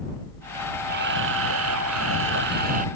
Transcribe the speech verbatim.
(no speech)